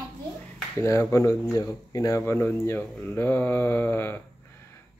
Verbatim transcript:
Pinapanood nyo. Pinapanood nyo. Ala.